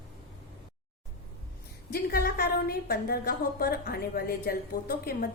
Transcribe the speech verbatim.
जिन कलाकारों ने बंदरगाहों पर आने वाले जलपोतों के